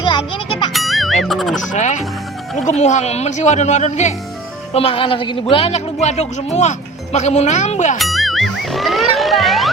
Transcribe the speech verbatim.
lagi nih kita. Eh buset, lu gemuhang emen sih wadon-wadon ge. Lo makanan segini banyak lu buadok semua, makanya mau nambah. Tenang bang.